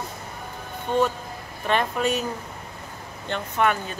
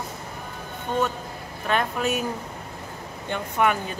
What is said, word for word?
food, traveling yang fun gitu.